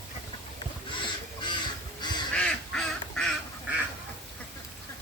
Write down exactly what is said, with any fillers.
(no speech)